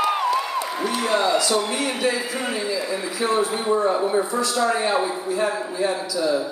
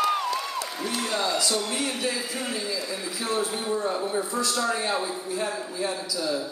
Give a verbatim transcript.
We, uh, so me and Dave Kooning and the Killers, we were uh, when we were first starting out, we we hadn't we hadn't. Uh,